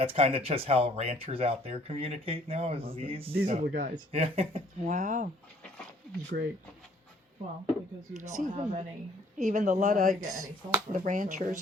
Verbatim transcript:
That's kind of just how ranchers out there communicate now, is okay. these. These so. are the guys. Yeah. Wow. Great. Well, because you don't See, have any... Even the Luddites, the ranchers.